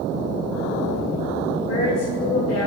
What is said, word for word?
Birds flew their